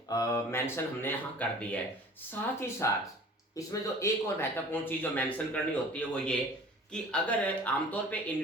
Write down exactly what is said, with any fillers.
Mention हमने यहाँ कर दिया है। साथ ही साथ इसमें जो एक और महत्वपूर्ण चीज जो मेंशन करनी होती है वो ये कि अगर आमतौर पे